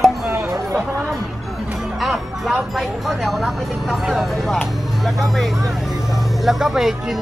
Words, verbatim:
อ่ะเราไปเข้าแถวรับไปติ๊กต็อกเกอร์ดีกว่าแล้วก็ไปแล้วก็ไปกิน